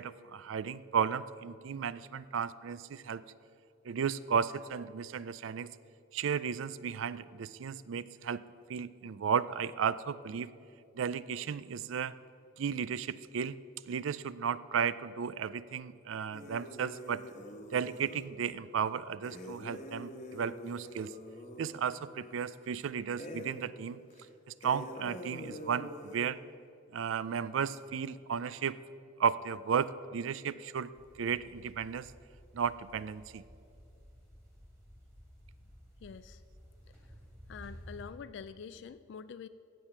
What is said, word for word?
of hiding problems in team management. Transparency helps reduce gossips and misunderstandings. Share reasons behind decisions makes help feel involved. I also believe delegation is a key leadership skill. Leaders should not try to do everything uh, themselves, but delegating they empower others to help them develop new skills. This also prepares future leaders within the team. A strong uh, team is one where uh, members feel ownership of their work. Leadership should create independence, not dependency. Yes. And along with delegation, motivate